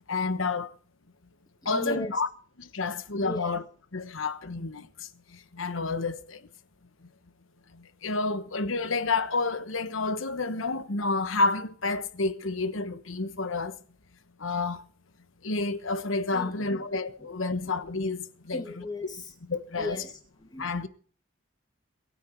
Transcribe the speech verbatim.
and uh, also Yes. not stressful about what is happening next and all these things. You know, do you like uh, all like also the no no having pets, they create a routine for us. Uh, like uh, for example, you know, like when somebody is like really Yes. depressed Yes. and